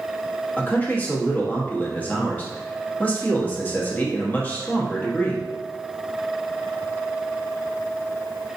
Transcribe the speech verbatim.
A country so little opulent as ours must feel this necessity in a much stronger degree.